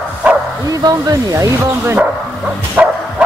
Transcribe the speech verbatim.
Ils vont venir, ils vont venir.